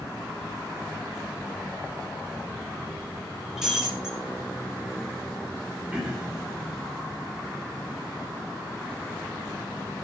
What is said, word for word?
(no speech)